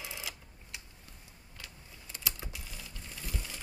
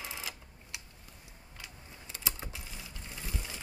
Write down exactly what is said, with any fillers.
(no speech)